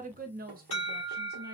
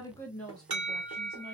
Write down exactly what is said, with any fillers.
A good nose for directions, and I